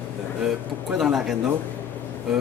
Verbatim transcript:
Euh, pourquoi dans l'aréna?